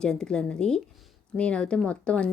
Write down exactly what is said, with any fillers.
జంతికలు అన్నది. నేనైతే మొత్తం అన్ని